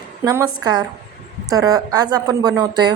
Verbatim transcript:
नमस्कार. तर आज आपण बनवतोय